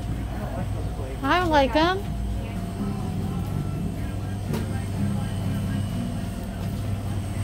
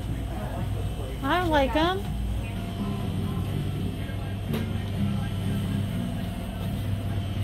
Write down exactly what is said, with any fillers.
I don't like them.